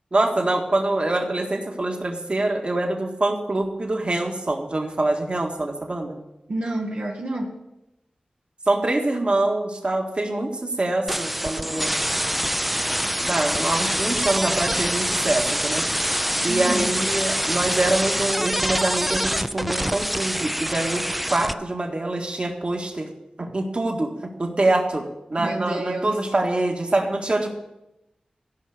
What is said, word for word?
Nossa, não, quando eu era adolescente, você falou de travesseiro, eu era do fã-clube do Hanson. Já ouviu falar de Hanson, dessa banda? Não, pior que não. São três irmãos, tá? Fez muito sucesso quando, cara, há uns vinte anos atrás fez muito sucesso, entendeu? E aí Uhum. nós éramos um, eu tinha umas amigas que fundou um fã-clube, e aí o quarto de uma delas tinha pôster em tudo, no teto, na, Meu na, na todas as Deus. paredes, sabe? Não tinha onde